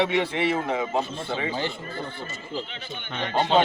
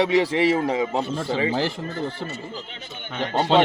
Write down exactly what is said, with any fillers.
పంపిస్తారు